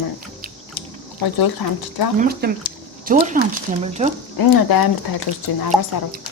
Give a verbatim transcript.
Гой зөөлд хамтлаа. Ямар тийм зөөлд хамтлаа юм бэ? Энэ одоо амар тайлбарч байна. Араас арав.